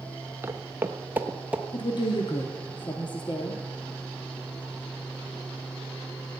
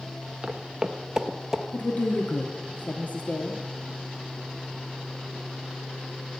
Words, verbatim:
"It would do you good," said Missus Dale.